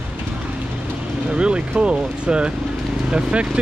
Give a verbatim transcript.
They're really cool. It's uh, effective.